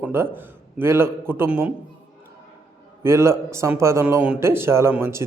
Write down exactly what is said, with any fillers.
కాకుండా వీళ్ళ కుటుంబం వీళ్ళ సంపాదనలో ఉంటే చాలా మంచిది.